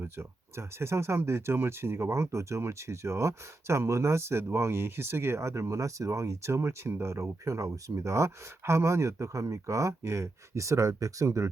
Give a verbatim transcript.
거죠. 자, 세상 사람들이 점을 치니까 왕도 점을 치죠. 자, 므낫셋 왕이, 히스기야의 아들 므낫셋 왕이 점을 친다라고 표현하고 있습니다. 하만이 어떡합니까? 예, 이스라엘 백성들을